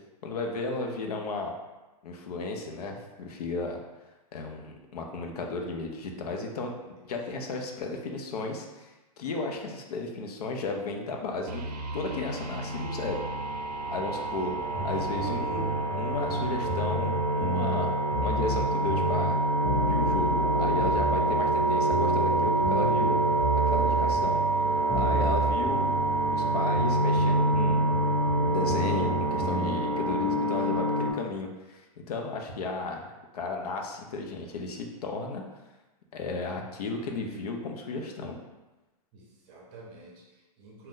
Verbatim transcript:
Quando vai ver, ela vira uma influencer, né? Vira é, um- uma comunicadora de mídias digitais, então já tem essas pré-definições, que eu acho que essas pré-definições já vêm da base. Toda criança nasce do zero. Aí vamos supor, às vezes um- uma sugestão, uma, uma direção que tu deu, tipo, ah, de um jogo. Aí ela já vai ter mais tendência a gostar daquilo porque ela viu aquela indicação. Aí ela viu os pais mexendo com desenho, com questão de empreendedorismo, então ela já vai para aquele caminho. Então eu acho que ah, o cara nasce inteligente, ele se torna é, aquilo que ele viu como sugestão. Exatamente.